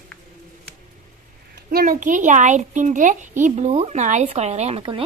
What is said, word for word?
നമുക്ക് ഈ ആയിരത്തിന്റെ ഈ ബ്ലൂ നാല് സ്ക്വയർ നമുക്കൊന്ന്